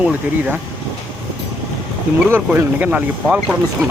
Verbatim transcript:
உங்களுக்கு தெரியுதா? இது முருகர் கோயில் நினைக்கிறேன். நாளைக்கு பால் குடம்னு சொன்னாங்க.